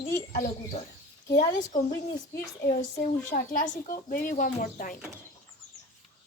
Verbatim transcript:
Di a locutora. Quedades con Britney Spears e o seu xa clásico Baby One More Time.